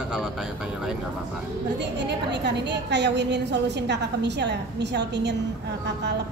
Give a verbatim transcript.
Kalau tanya-tanya lain nggak apa-apa. Berarti ini pernikahan ini kayak win-win solution kakak ke Michelle ya? Michelle pingin uh, kakak